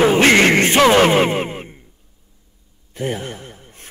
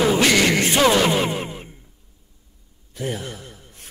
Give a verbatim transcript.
The Win Zone. There.